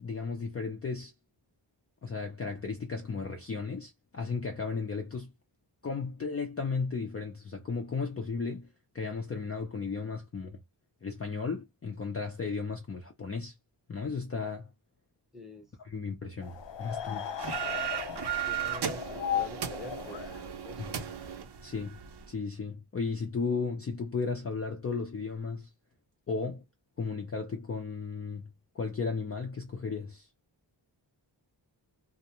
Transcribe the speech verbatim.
digamos, diferentes, o sea, características como de regiones, hacen que acaben en dialectos completamente diferentes. O sea, ¿cómo, cómo es posible que hayamos terminado con idiomas como el español en contraste a idiomas como el japonés? ¿No? Eso está, Sí, a mí me impresiona bastante. tienen una estructura diferente, incluso. Sí, sí, sí. Oye, y si tú, si tú pudieras hablar todos los idiomas o comunicarte con cualquier animal, ¿qué escogerías?